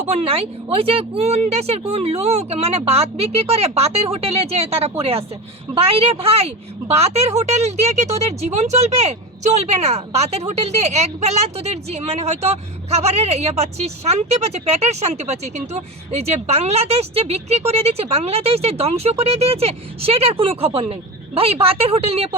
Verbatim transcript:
খবর নাই। ওই যে কোন দেশের কোন লোক মানে ভাত বিক্রি করে ভাতের হোটেলে যে তারা পড়ে আছে। বাইরে ভাই, ভাতের হোটেল দিয়ে কি তোদের জীবন চলবে? চলবে না। ভাতের হোটেল দিয়ে একবেলা তোদের মানে হয়তো খাবারের ইয়ে পাচ্ছি, শান্তি পাচ্ছে, পেটের শান্তি পাচ্ছে, কিন্তু এই যে বাংলাদেশ যে বিক্রি করে দিচ্ছে, বাংলাদেশ যে ধ্বংস করে দিয়েছে, সেটার কোনো খবর নেই ভাই। ভাতের হোটেল নিয়ে